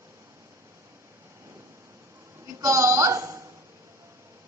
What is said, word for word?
Because